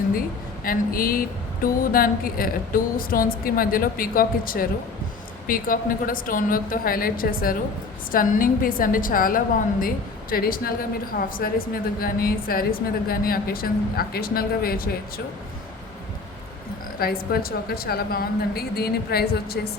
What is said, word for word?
ఉంది. అండ్ ఈ టూ దానికి టూ స్టోన్స్కి మధ్యలో పీకాక్ ఇచ్చారు. పీకాక్ని కూడా స్టోన్ వర్క్తో హైలైట్ చేశారు. స్టన్నింగ్ పీస్ అండి, చాలా బాగుంది. ట్రెడిషనల్గా మీరు హాఫ్ శారీస్ మీద కానీ శారీస్ మీద కానీ అకేషన్ అకేషనల్గా వేర్ చేయొచ్చు. రైస్ పర్ల్ చోకర్ చాలా బాగుందండి. దీని ప్రైస్ వచ్చేసి